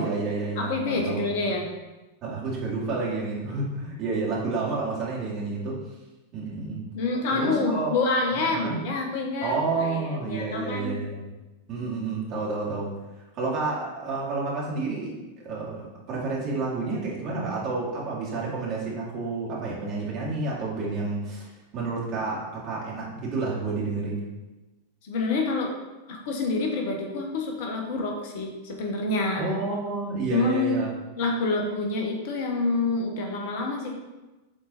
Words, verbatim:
iya iya iya. Apa itu ya judulnya ya? Aku juga lupa lagi yang itu. Iya iya, lagu lama kalau masalah ini nyanyi itu. Hmm, anu, Bu Ayem. Ya aku ingat. Oh iya iya iya. Hmm, tahu tahu tahu. Kalau kak uh, kalau kakak sendiri uh, preferensi lagunya kayak gimana kak? Atau apa bisa rekomendasiin aku apa ya penyanyi-penyanyi atau band yang menurut kak kakak enak gitulah buat didengerin? Sebenarnya kalau aku sendiri pribadiku aku suka lagu rock sih sebenarnya. Oh iya iya Cuman iya. lagu-lagunya itu yang udah lama-lama sih